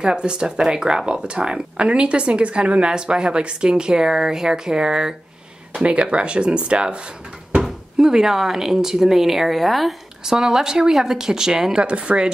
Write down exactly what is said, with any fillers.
up the stuff that I grab all the time. Underneath the sink is kind of a mess, but I have like skincare, hair care, makeup brushes and stuff. Moving on into the main area. So on the left here we have the kitchen. Got the fridge